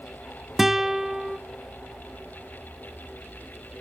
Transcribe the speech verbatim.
(no speech)